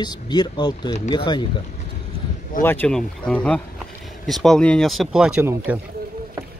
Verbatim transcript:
bir olti mexanika. Platinum. Aha. Исполнение с platinum.